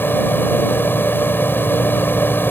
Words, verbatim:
(no speech)